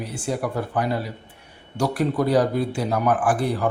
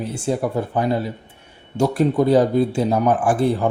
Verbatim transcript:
Asia কাপের ফাইনালে দক্ষিণ কোরিয়ার বিরুদ্ধে নামার আগেই